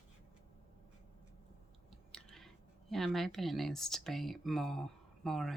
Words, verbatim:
Yeah, maybe it needs to be more more